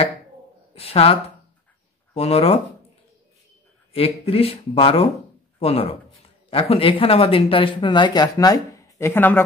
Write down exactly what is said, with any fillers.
এক সাত পনেরো, একত্রিশ, বারো, পনেরো। এখন এখানে আমাদের ইন্টারেস্ট নাই, ক্যাশ নাই, এখানে আমরা